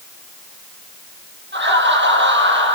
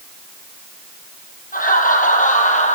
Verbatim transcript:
(no speech)